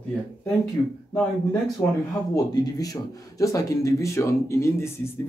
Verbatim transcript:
there. Thank you. Now in the next one, you have what? The division. Just like in division, in indices,